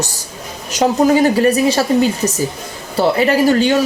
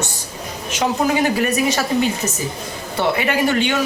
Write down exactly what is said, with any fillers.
সম্পূর্ণ কিন্তু গ্লেজিংয়ের সাথে মিলতেছে। তো এটা কিন্তু লিওন